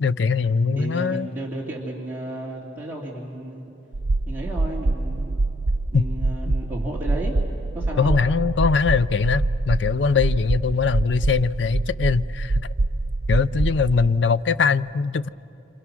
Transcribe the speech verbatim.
Điều kiện thì Thì nó điều, điều kiện mình ờ, tới đâu thì mình mình ấy thôi, mình mình ờ, ủng hộ tới đấy, có sao cũng không đâu. hẳn cũng không hẳn là điều kiện nữa, mà kiểu One Piece dạng như tôi mỗi lần tôi đi xem thì tôi sẽ check in, kiểu tôi giống như mình là một cái fan trung